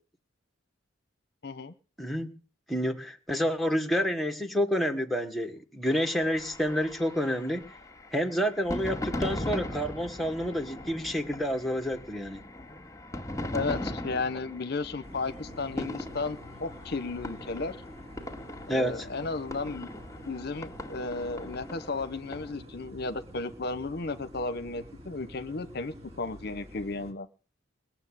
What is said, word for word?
Hı hı. Hı hı, dinliyorum. Mesela o rüzgar enerjisi çok önemli bence. Güneş enerji sistemleri çok önemli. Hem zaten onu yaptıktan sonra karbon salınımı da ciddi bir şekilde azalacaktır yani. Evet, yani biliyorsun Pakistan, Hindistan çok kirli ülkeler. Ee, Evet. En azından bizim e, nefes alabilmemiz için ya da çocuklarımızın nefes alabilmesi için ülkemizi temiz tutmamız gerekiyor bir yandan.